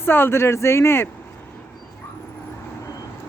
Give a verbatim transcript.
Saldırır Zeynep.